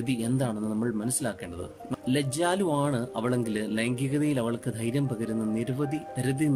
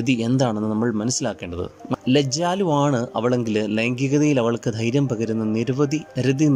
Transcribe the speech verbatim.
ഇത് എന്താണെന്ന് നമ്മൾ മനസ്സിലാക്കേണ്ടത്. ലജ്ജാലുവാണ് അവളെങ്കിൽ ലൈംഗികതയിൽ അവൾക്ക് ധൈര്യം പകരുന്ന നിരവധി രതി